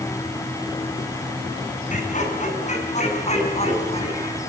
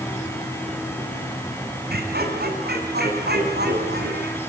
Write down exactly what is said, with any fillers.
(no speech)